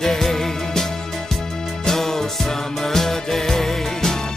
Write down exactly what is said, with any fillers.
day, those summer days.